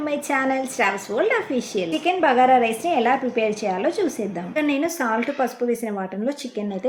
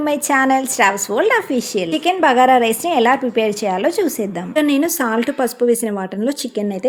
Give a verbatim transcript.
My channel Shravs world official. Chicken bagara rice ని ఎలా prepare చేయాలో చూసేద్దాం. నేను సాల్ట్ పసుపు వేసిన వాటర్లో చికెన్ అయితే